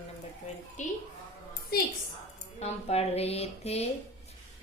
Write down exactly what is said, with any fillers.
number twenty six हम पढ़ रहे थे